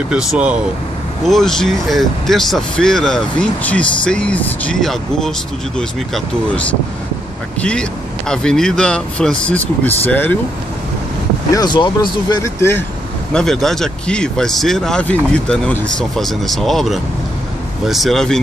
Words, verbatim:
E aí, pessoal, hoje é terça-feira, vinte e seis de agosto de dois mil e quatorze. Aqui, Avenida Francisco Glicério e as obras do V L T. Na verdade, aqui vai ser a avenida, né, onde eles estão fazendo essa obra. Vai ser a avenida